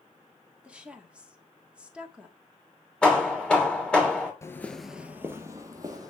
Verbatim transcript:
The shafts stuck up.